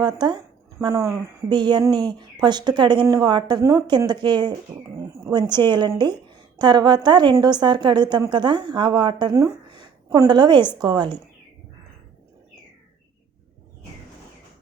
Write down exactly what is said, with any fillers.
తర్వాత మనం బియ్యాన్ని ఫస్ట్ కడిగిన వాటర్ను కిందకి వంచేయాలండి. తర్వాత రెండోసారి కడుగుతాం కదా, ఆ వాటర్ను కుండలో వేసుకోవాలి.